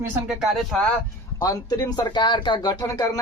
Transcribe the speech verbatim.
mission का कार्य था अंतरिम सरकार का गठन करना,